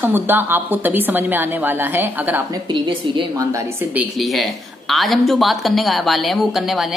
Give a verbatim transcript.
का मुद्दा आपको तभी समझ में आने वाला है अगर आपने प्रीवियस वीडियो ईमानदारी से देख ली है। आज हम जो बात करने वाले हैं वो करने वाले हैं